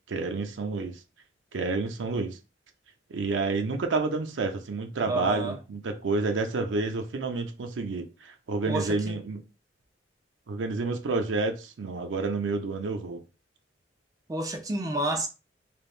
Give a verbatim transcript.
Quero em São Luís. Quero em São Luís. E aí nunca estava dando certo, assim, muito trabalho, Aham. muita coisa. Aí dessa vez eu finalmente consegui. Poxa, Organizei, que, mi- organizei meus projetos. Não, agora no meio do ano eu vou. poxa, que massa.